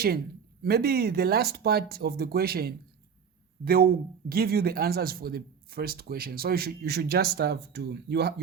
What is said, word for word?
maybe the last part of the question, they will give you the answers for the first question. So you should you should just have to you.